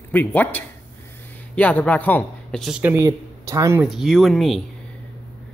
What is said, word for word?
Wait, what? Yeah, they're back home. It's just gonna be a time with you and me.